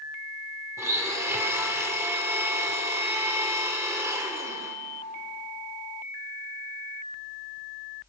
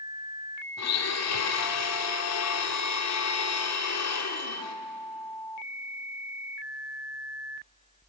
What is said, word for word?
(no speech)